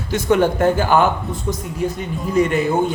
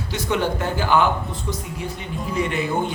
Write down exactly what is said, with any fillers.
तो इसको लगता है कि आप उसको सीरियसली नहीं ले रहे हो।